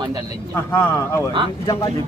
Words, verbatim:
Mandalay. Aha, awe. Diyan ka